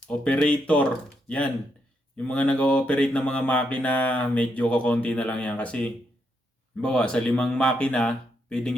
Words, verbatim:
operator. Yan. Yung mga nag-ooperate ng mga makina, medyo kakonti na lang yan kasi bawa sa limang makina, pwedeng